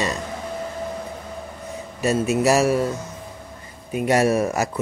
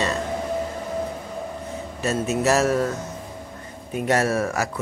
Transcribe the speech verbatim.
dan tinggal tinggal akun